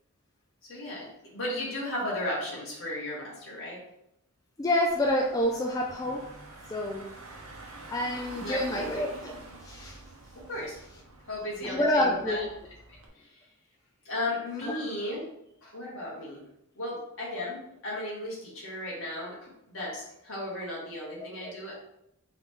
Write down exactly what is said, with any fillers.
So yeah, but you do have other options for your master, right? Yes, but I also have hope, so I'm You're enjoying my hoping, day. of course. Hope is the only What thing about that. you? Um, me. What about me? Well, again, I'm an English teacher right now. That's, however, not the only thing I do.